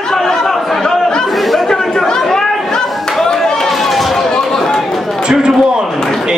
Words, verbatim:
Two to one.